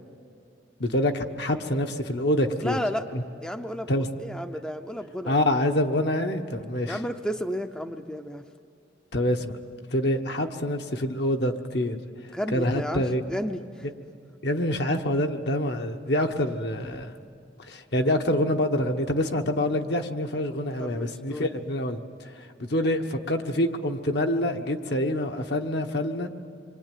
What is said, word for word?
بتقول لك حبس نفسي في الاوضه لا لا كتير. لا يا عم قولها طب بغنى، ايه يا عم ده يا عم قولها بغنى يا اه عم. عايز ابغانا يعني، طب يا عم انا ماشي. كنت لسه بغنيك عمرو دياب يا عم. طب اسمع، بتقول ايه؟ حبس نفسي في الاوضه كتير، غني يا كرهت عم تغي... غني. يا يا ابني مش عارف، هو ده ده ما... دي اكتر آه، يعني دي اكتر غنى بقدر اغنيه. طب اسمع، طب اقول لك دي عشان دي ما فيهاش غنى قوي طب يعني، بس ماشي دي فيها قول. اغنيه. بتقول ايه؟ فكرت فيك قمت ملة، جيت سليمة وقفلنا فلنا،